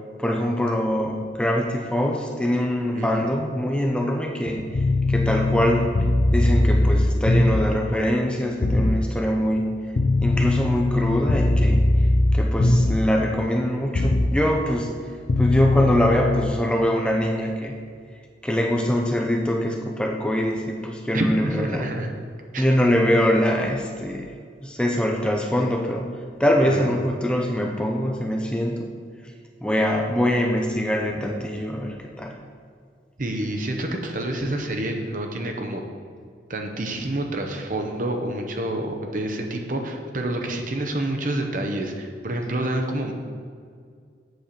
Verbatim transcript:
Por ejemplo, Gravity Falls tiene un fandom muy enorme que, que tal cual dicen que pues está lleno de referencias, que tiene una historia muy, incluso muy cruda y que, que pues la recomiendan mucho. Yo pues, pues yo cuando la veo pues solo veo una niña que, que le gusta un cerdito que escupa arcoíris y pues yo no le veo la, yo no le veo la, este, pues eso, el trasfondo, pero tal vez en un futuro si me pongo, si me siento, Voy a, voy a investigarle tantillo a ver qué tal. Y siento que tal vez esa serie no tiene como tantísimo trasfondo o mucho de ese tipo, pero lo que sí tiene son muchos detalles. Por ejemplo, dan como